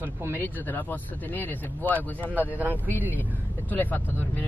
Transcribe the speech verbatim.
Il pomeriggio te la posso tenere se vuoi, così andate tranquilli e tu l'hai fatta dormire